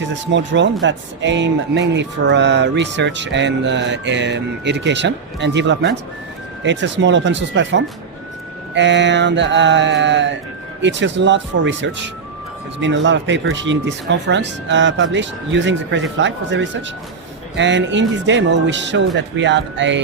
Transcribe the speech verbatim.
It's a small drone that's aimed mainly for uh, research and uh, um, education and development. It's a small open source platform, and uh, it's used a lot for research. There's been a lot of papers in this conference uh, published using the Crazyflie for the research. And in this demo, we show that we have a